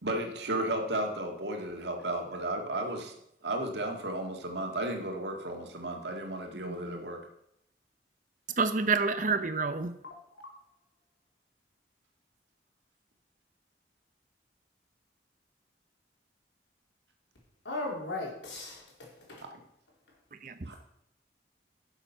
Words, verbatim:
But it sure helped out though. Boy, did it help out. But I, I was I was down for almost a month. I didn't go to work for almost a month. I didn't want to deal with it at work. I suppose we better let Herbie roll. All right.